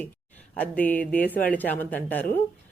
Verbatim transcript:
అది దేశవాళీ చామంతి అంటారు.